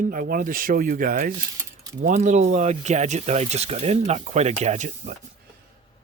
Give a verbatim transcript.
I wanted to show you guys one little uh, gadget that I just got in. Not quite a gadget, but